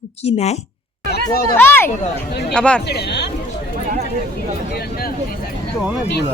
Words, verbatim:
কি নেয় আবার